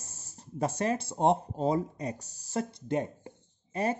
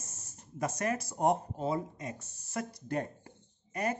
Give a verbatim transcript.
the sets of all x such that x